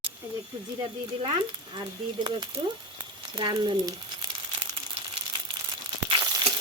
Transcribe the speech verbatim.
এই যে একটু জিরা দিয়ে দিলাম আর দিয়ে দেবো একটু রাঁধুনি।